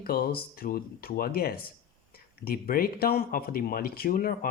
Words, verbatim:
particles through, through a gas. The breakdown of the molecular